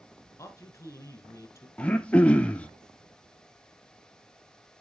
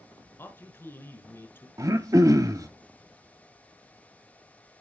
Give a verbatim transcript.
ought you to leave me to